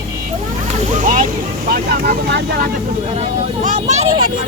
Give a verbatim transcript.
Banyak aku manja lantas dulu. Mari lagi.